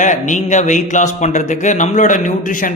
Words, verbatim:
நீங்க weight loss பண்றதுக்கு நம்மளோட நியூட்ரிஷன்